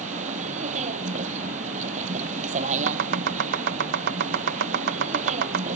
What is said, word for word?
Bisa bahaya.